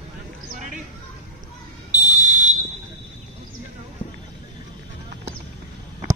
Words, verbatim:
(no speech)